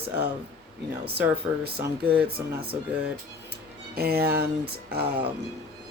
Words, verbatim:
of, you know, surfers, some good, some not so good. And um,